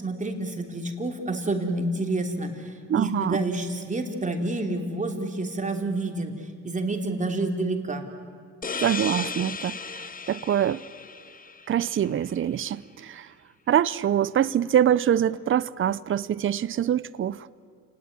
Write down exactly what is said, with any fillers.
Смотреть на светлячков особенно интересно. Их Ага. мигающий свет в траве или в воздухе сразу виден и заметен даже издалека. Согласна, это такое красивое зрелище. Хорошо, спасибо тебе большое за этот рассказ про светящихся жучков.